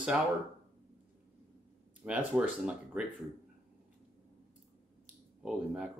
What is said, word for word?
Sour. I mean, that's worse than like a grapefruit. Holy mackerel.